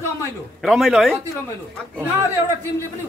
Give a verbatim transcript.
रमाइलो रमाइलो है कति रमाइलो यिनीहरु एउटा टिमले पनि